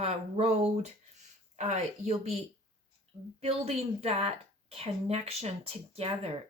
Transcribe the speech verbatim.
uh, road. Uh, you'll be building that connection together